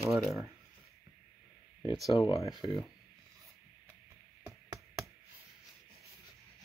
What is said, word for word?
Whatever. It's a waifu.